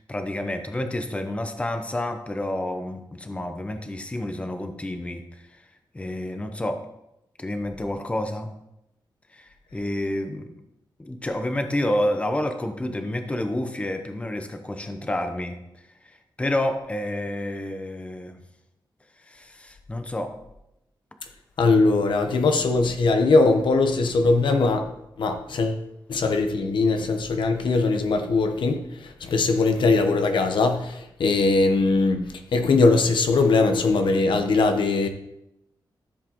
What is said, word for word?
praticamente. Ovviamente io sto in una stanza, però insomma, ovviamente gli stimoli sono continui. E non so, ti viene in mente qualcosa? E, cioè, ovviamente io lavoro al computer, mi metto le cuffie e più o meno riesco a concentrarmi, però eh, non so. Allora, ti posso consigliare, io ho un po' lo stesso problema, ma senza avere figli, nel senso che anche io sono in smart working, spesso e volentieri lavoro da casa e, e quindi ho lo stesso problema, insomma, per- al di là de-